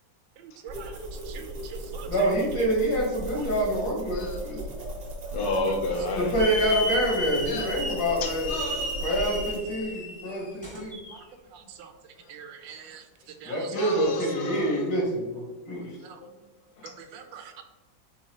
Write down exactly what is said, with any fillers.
No, he did. He had some good jobs at one place. Oh, God. The play they got him down there. He ran about that. Round fifteen, round fifteen. Something here, and the Dallas. That's good, though, he ain't missing.